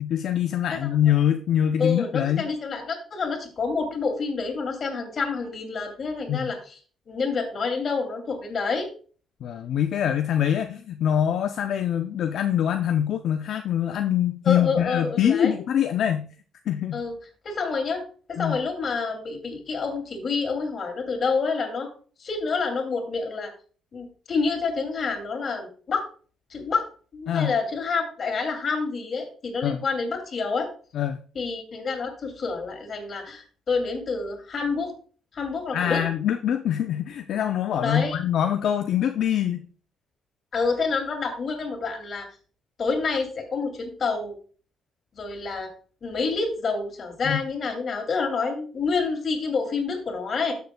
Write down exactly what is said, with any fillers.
Cứ xem đi xem lại nhớ nhớ cái tính Ừ, đức nó cứ đấy. xem đi xem lại, nó tức là nó chỉ có một cái bộ phim đấy mà nó xem hàng trăm, hàng nghìn lần, thế thành ra Ừm. là nhân vật nói đến đâu nó thuộc đến đấy. Vâng, mấy cái ở cái thằng đấy ấy, nó sang đây nó được ăn đồ ăn Hàn Quốc nó khác, nó ăn Ừ, nhiều ừ, cái là ừ, ừ, tí thì bị đấy. phát hiện này. Ừ, thế xong rồi nhá, thế xong rồi Ừm. lúc mà bị bị cái ông chỉ huy ông ấy hỏi nó từ đâu ấy là nó suýt nữa là nó buột miệng là, ừm, hình như theo tiếng Hàn nó là Bắc, chữ Bắc hay À. là chữ Ham, đại khái là Ham gì ấy, thì nó liên Vâng. quan đến Bắc Triều ấy. Vâng. Thì thành ra nó th sửa lại thành là "Tôi đến từ Hamburg", Hamburg là của Đức. À, Đức, Đức. Thế xong nó bảo nó nói Đấy. nói một câu tiếng Đức đi. Ừ, thế nó nó đọc nguyên một đoạn là "Tối nay sẽ có một chuyến tàu, rồi là mấy lít dầu chở ra" Ừm. như nào, như nào, tức là nó nói nguyên xi cái bộ phim Đức của nó ấy.